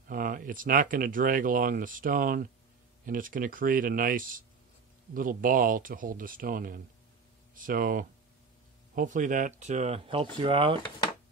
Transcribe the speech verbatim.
Uh, it's not going to drag along the stone, and it's going to create a nice little ball to hold the stone in. So hopefully that uh, helps you out.